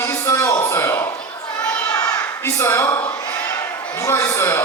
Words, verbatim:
있어요, 없어요? 있어요? 누가 있어요?